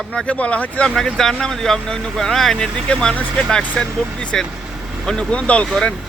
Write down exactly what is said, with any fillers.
আপনাকে বলা হচ্ছে আপনাকে জাহান্নামে দিবে, আপনি অন্য কোনো আইনের দিকে মানুষকে ডাকছেন, ভোট দিচ্ছেন, অন্য কোনো দল করেন।